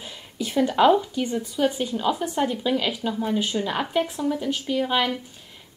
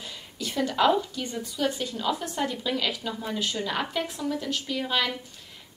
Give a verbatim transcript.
Ich finde auch, diese zusätzlichen Officer, die bringen echt nochmal eine schöne Abwechslung mit ins Spiel rein.